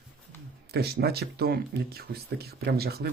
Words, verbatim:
Теж начебто якихось таких прям жахливих